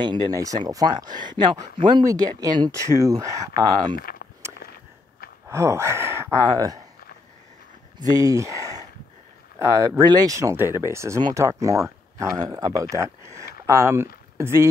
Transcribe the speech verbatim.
contained in a single file. Now, when we get into um, oh, uh, the uh, relational databases, and we'll talk more uh, about that, um, the